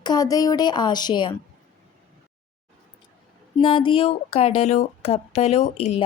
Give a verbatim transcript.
കഥയുടെ ആശയം. നദിയോ കടലോ കപ്പലോ ഇല്ല,